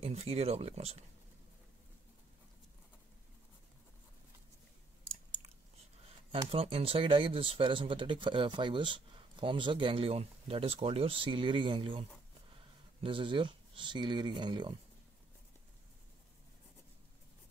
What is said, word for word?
inferior oblique muscle. And from inside eye, this parasympathetic uh, fibers forms a ganglion that is called your ciliary ganglion. This is your ciliary ganglion.